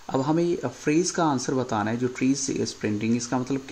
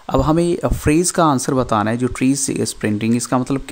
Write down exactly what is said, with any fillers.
अब हमें फ्रेज का आंसर बताना है जो ट्रीज स्प्रिंटिंग, इसका मतलब